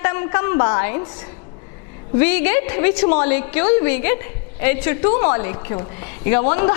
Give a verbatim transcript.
atom combines, we get which molecule? We get H two molecule. ಈಗ ಒಂದು